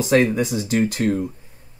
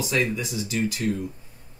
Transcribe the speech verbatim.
say that this is due to